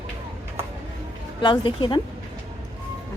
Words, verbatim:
Blouse দেখিয়ে দেন।